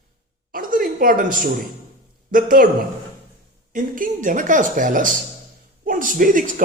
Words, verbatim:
Another important story, the third one. In King Janaka's palace, once Vedic